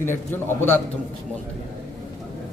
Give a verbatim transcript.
তিনি একজন অপদার্থ মুখ্যমন্ত্রী।